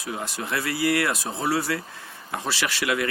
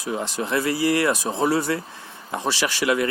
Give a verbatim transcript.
à se réveiller, à se relever, à rechercher la vérité.